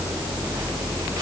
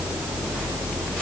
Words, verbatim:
(no speech)